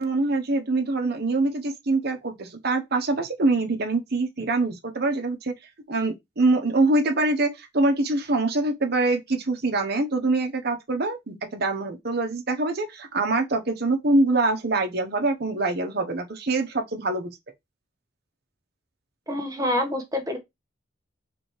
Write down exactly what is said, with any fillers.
মনে হয় যে তুমি ধরো ন নিয়মিত যে স্কিন কেয়ার করতেছো, তার পাশাপাশি তুমি ভিটামিন সি সিরাম ইউজ করতে পারো। যেটা হচ্ছে আম ম হইতে পারে যে তোমার কিছু সমস্যা থাকতে পারে কিছু সিরামে। তো তুমি একটা কাজ করবা, একটা ডার্মাটোলজিস্ট দেখাবা যে আমার ত্বকের জন্য কোনগুলা আসলে আইডিয়াল হবে আর কোনগুলো আইডিয়াল হবে না। তো সে সবচেয়ে ভালো বুঝবে। হ্যাঁ, বুঝতে পেরে